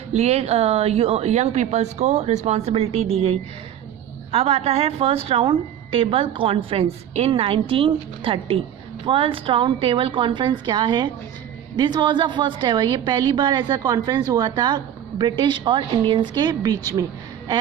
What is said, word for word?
लिए young peoples को responsibility दी गई। अब आता है first round table conference in nineteen thirty. First round table conference क्या है? This was the first ever, ये पहली बार ऐसा कॉन्फ्रेंस हुआ था ब्रिटिश और इंडियंस के बीच में।